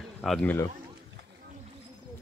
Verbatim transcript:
आदमी लोग।